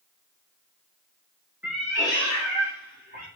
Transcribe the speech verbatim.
(no speech)